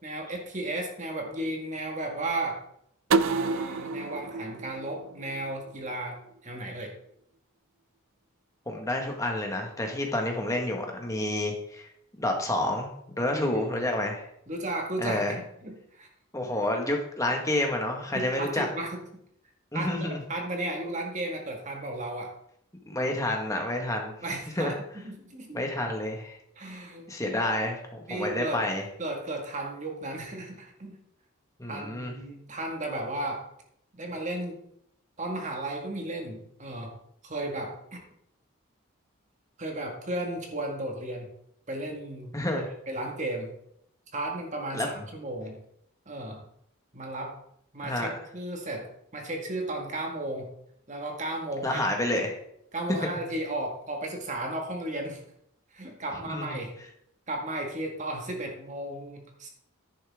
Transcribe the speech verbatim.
แนว เอส ที เอส แนวแบบยิงแนวแบบว่าแนววางแผนการรบแนวกีฬาแนวไหนเอ่ยผมได้ทุกอันเลยนะแต่ที่ตอนนี้ผมเล่นอยู่อ่ะมีดอทสองโดตาทูรู้จักไหมรู้จักรู้จักโอ้โหยุคร้านเกมอะเนาะใครจะไม่รู้จักทันปะเนี่ยยุคร้านเกมมาเกิดทันบอกเราอ่ะไม่ทันอ่ะไม่ทันไม่ทันเลยเสียดายผมไม่ได้ไปเกิดเกิดทันยุคนั้นทันทันแต่แบบว่าได้มาเล่นตอนมหาลัยก็มีเล่นเออเคยแบบเคยแบบเพื่อนชวนโดดเรียนไปเล่นไปร้านเกมชาร์จมันประมาณสามชั่วโมงเออมารับมาเช็คชื่อเสร็จมาเช็คชื่อตอนเก้าโมงแล้วก็เก้าโมงแล้วหายไปเลยเก้าโมงห้านาทีออกออกไปศึกษานอกห้องเรียนกลับมาใหม่กลับมาอีกทีตอนสิบเอ็ดโมง